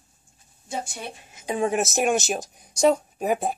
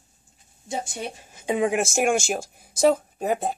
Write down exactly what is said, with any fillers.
duct tape, and we're going to stick it on the shield. So, be right back.